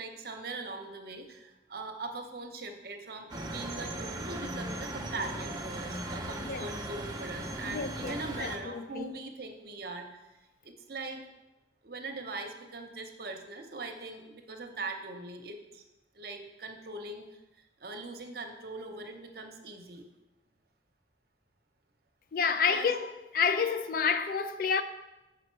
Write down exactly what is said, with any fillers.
like somewhere along the way, uh, our phone shifted from being a tool to becoming a companion for us, a comfort zone for us, and Yes, even yes, a mirror of who absolutely. we think we are. It's like when a device becomes just personal, so I think because of that only, it's like controlling, uh, losing control over it becomes easy. Yeah, I Plus, guess I guess smartphones play a